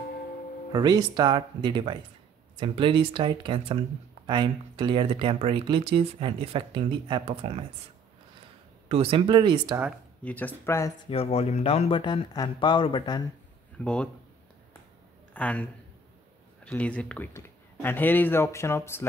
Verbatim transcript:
Restart the device. Simply restart can sometimes clear the temporary glitches and affecting the app performance. To simply restart, you just press your volume down button and power button both and release it quickly. And here is the option of slide